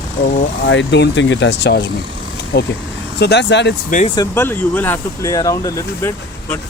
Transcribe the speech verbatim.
oh, I don't think it has charged me. Okay, so that's that. It's very simple. You will have to play around a little bit, but